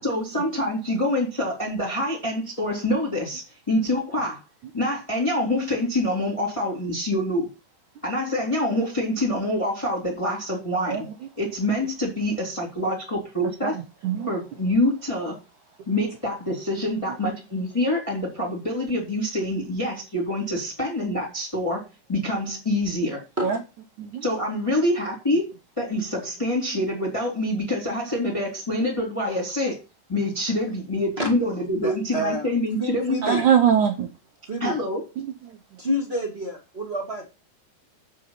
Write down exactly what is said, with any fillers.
So sometimes you go and tell, and the high-end stores know this. Into kwa na enya oho fenti no mo offer nsuo no. And I say enya oho fenti no mo offer the glass of wine. It's meant to be a psychological process for you to make that decision that much easier, and the probability of you saying yes, you're going to spend in that store becomes easier. Yeah. So I'm really happy that you substantiated without me, because I had to maybe explain it, but why I say me me me hello Tuesday dear, what do I buy?